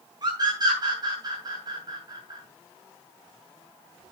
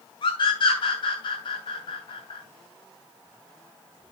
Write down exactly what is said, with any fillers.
(no speech)